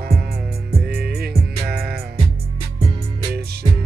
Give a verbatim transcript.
on me now. Is she